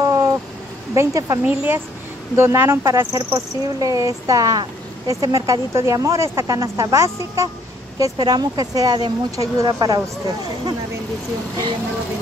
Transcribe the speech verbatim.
veinte familias donaron para hacer posible esta, este mercadito de amor, esta canasta básica, que esperamos que sea de mucha ayuda para usted. Una bendición, que Dios me lo bendiga.